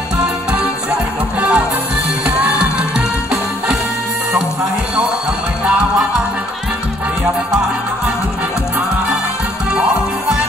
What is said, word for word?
Hãy subscribe cho kênh Ghiền Mì Gõ để không bỏ lỡ